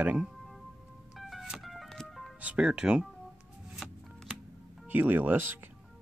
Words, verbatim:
Spiritomb, Heliolisk,